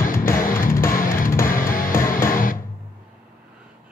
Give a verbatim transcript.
(no speech)